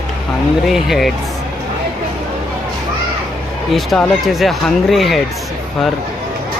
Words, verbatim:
Hungry heads. ఈ stall వచ్చేసి hungry heads for